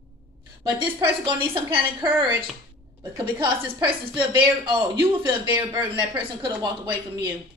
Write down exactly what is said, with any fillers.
But this person gonna need some kind of courage, because this person feel very, oh, you will feel very burdened. That person could have walked away from you.